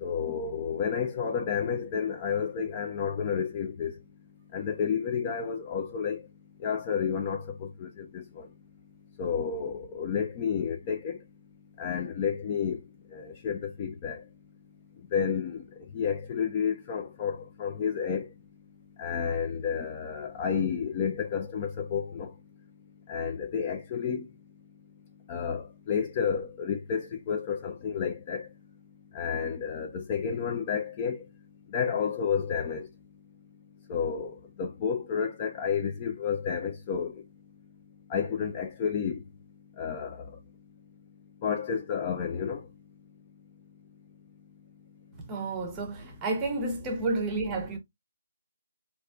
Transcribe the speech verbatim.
So when I saw the damage, then I was like, I'm not gonna receive this. And the delivery guy was also like, yeah, sir, you are not supposed to receive this one. So let me take it and let me uh, share the feedback. Then he actually did it from from, from his end, and uh, I let the customer support know, and they actually uh, placed a replace request or something like that. And uh, the second one that came, that also was damaged. So the both products that I received was damaged, so I couldn't actually uh, purchase the oven, you know. Oh, so I think this tip would really help you.